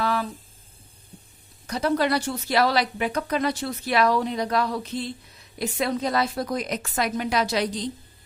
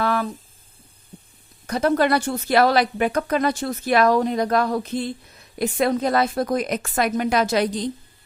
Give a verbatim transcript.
ख़त्म करना चूज़ किया हो, लाइक ब्रेकअप करना चूज़ किया हो, उन्हें लगा हो कि इससे उनके लाइफ में कोई एक्साइटमेंट आ जाएगी,